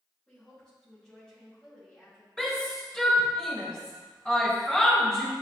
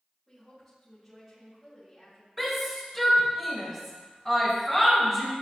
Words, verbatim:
We hoped to enjoy tranquility after... Mister Penis, I found you!